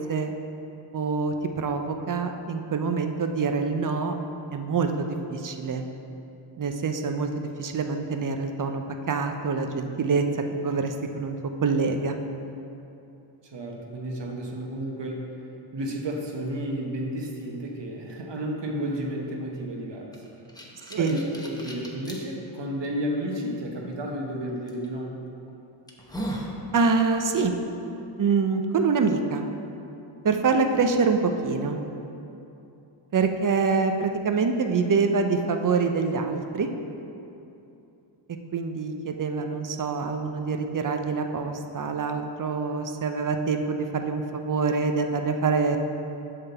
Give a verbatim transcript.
se o ti provoca, in quel momento dire il no è molto difficile. Nel senso, è molto difficile mantenere il tono pacato, la gentilezza che tu avresti con un tuo collega. Certo, quindi diciamo che sono comunque due situazioni ben distinte che hanno un coinvolgimento emotivo diverso. Poi Sì. ti volevo chiedere, invece con degli amici ti è capitato di dover dire di no? Ah, sì, mhmm, con un'amica, per farla crescere un pochino, perché praticamente viveva di favori degli altri e quindi chiedeva, non so, a uno di ritirargli la posta, all'altro se aveva tempo di fargli un favore, di andargli a fare